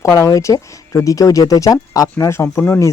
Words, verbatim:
করা হয়েছে। যদি কেউ যেতে চান আপনারা সম্পূর্ণ